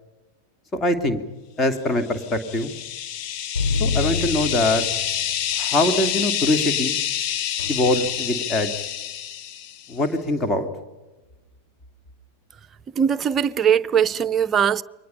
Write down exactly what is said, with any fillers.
So I think, as per my perspective, so I want to know that how does you know curiosity evolve with age? What do you think about? I think that's a very great question you've asked.